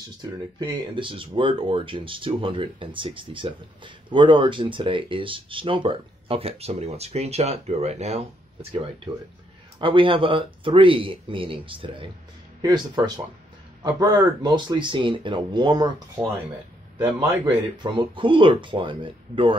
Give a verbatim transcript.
This is Tutor Nick P, and this is Word Origins two hundred sixty-seven. The word origin today is snowbird. Okay, somebody wants a screenshot, do it right now. Let's get right to it. All right, we have uh, three meanings today. Here's the first one. A bird mostly seen in a warmer climate that migrated from a cooler climate during